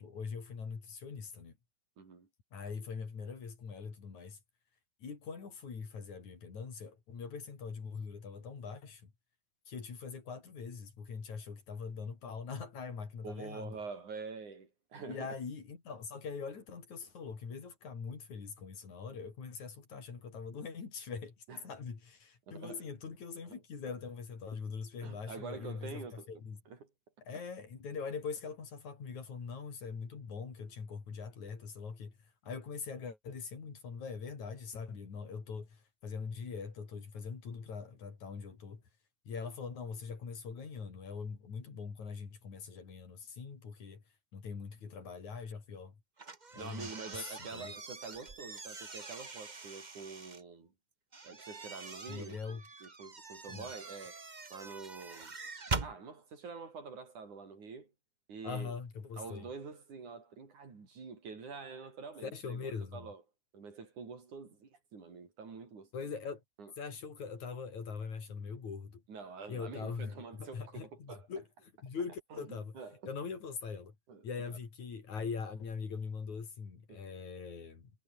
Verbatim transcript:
Hoje eu fui na nutricionista, né? Uhum. Aí foi minha primeira vez com ela e tudo mais. E quando eu fui fazer a bioimpedância, o meu percentual de gordura estava tão baixo que eu tive que fazer quatro vezes, porque a gente achou que tava dando pau na, na máquina dava errado. Porra, véi. E aí, então, só que aí olha o tanto que eu sou louco. Em vez de eu ficar muito feliz com isso na hora, eu comecei a surtar achando que eu tava doente, velho, sabe? Tipo assim, é tudo que eu sempre quis era ter um percentual de gordura super baixo, Agora que eu eu comecei a tenho, eu ficar tô... feliz. É, entendeu? Aí depois que ela começou a falar comigo, ela falou, não, isso é muito bom, que eu tinha corpo de atleta, sei lá o quê. Aí eu comecei a agradecer muito, falando, velho, é verdade, sabe? Não, eu tô fazendo dieta, eu tô tipo, fazendo tudo pra estar onde eu tô. E aí ela falou, não, você já começou ganhando. É o- muito bom quando a gente começa já ganhando assim, porque não tem muito o que trabalhar. Eu já fui, ó, Não, amigo, mas a- aquela... Você tá gostoso, tá? Porque aquela foto sua com... É, que vocês tiraram no com o Rio, Miguel. com, com seu boy, é, lá no... Ah, uma- vocês tiraram uma foto abraçada lá no Rio. E Aham, que eu tá os postei. dois assim, ó, trincadinho, porque ele já é Você naturalmente, né, achou igual você mesmo? falou. Mas você ficou gostosíssimo, amigo. Tá muito Pois gostoso. é, eu- Hum. você achou que eu tava, eu tava me achando meio gordo. Não, E a- eu amigo, tava. foi tomar no seu cu. Juro que eu tava. Eu não ia postar ela. E aí a Vicky, aí a minha amiga me mandou assim. é,